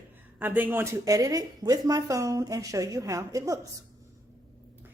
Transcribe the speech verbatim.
I'm then going to edit it with my phone and show you how it looks.